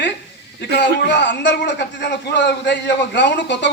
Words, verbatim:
ఇక్కడ కూడా అందరు కూడా ఖచ్చితంగా చూడగలుగుతాయి. ఈ యొక్క గ్రౌండ్ కొత్త